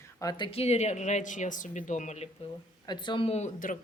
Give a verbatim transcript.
А такі речі я собі вдома ліпила. А цьому дракону